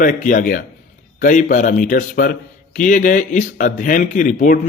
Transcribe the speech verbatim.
Track किया गया। कई पैरामीटर्स पर किए गए इस अध्ययन की रिपोर्ट